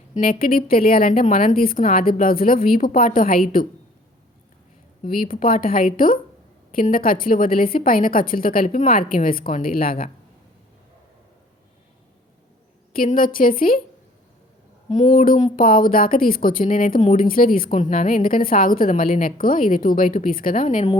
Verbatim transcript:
Neck deep తెలియాలంటే మనం తీసుకున్న ఆది బ్లౌజులో వీపు పాటు హైటు వీపు పాటు హైటు కింద ఖర్చులు వదిలేసి పైన ఖర్చులతో కలిపి మార్కింగ్ వేసుకోండి. ఇలాగా కింద వచ్చేసి మూడు పావు దాకా తీసుకోవచ్చు. నేనైతే మూడించులే తీసుకుంటున్నాను, ఎందుకంటే సాగుతుంది మళ్ళీ నెక్. ఇది టూ బై టూ పీస్ కదా. నేను